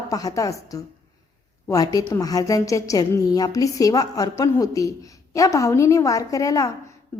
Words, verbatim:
पाहता असतं. वाटेत महाराजांच्या चरणी आपली सेवा अर्पण होते या भावनेने वारकऱ्याला